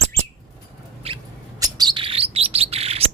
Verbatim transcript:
(no speech)